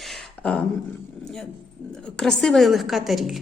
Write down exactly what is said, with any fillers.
Красива і легка таріль.